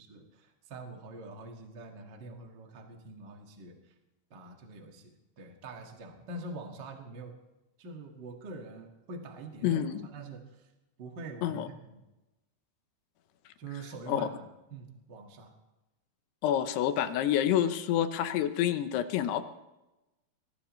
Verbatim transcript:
三五好友，然后一起在奶茶店或者说咖啡厅，然后一起打这个游戏。对，大概是这样。但是网杀就没有，就是我个人会打一点点网杀，但是不会，就是手游版，嗯，网杀。哦，手游版的，也就是说它还有对应的电脑。